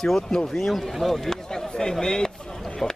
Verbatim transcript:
Esse outro novinho. Novinho, tá com seis meses.